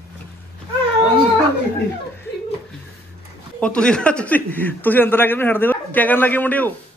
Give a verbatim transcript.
ਉਹ ਤੁਸੀਂ ਤੁਸੀਂ ਤੁਸੀਂ ਅੰਦਰ ਆ ਕੇ ਵੀ ਛੱਡ ਦਿਓ। ਕਿਆ ਕਰਨ ਲੱਗੇ ਮੁੰਡਿਓ?